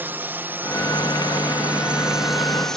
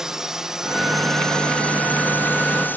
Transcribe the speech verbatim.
(no speech)